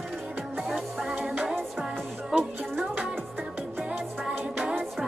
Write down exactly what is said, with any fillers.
Oh.